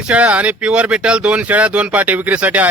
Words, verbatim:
शेळ्या आणि pure beetle दोन शेळ्या दोन पाटे विक्रीसाठी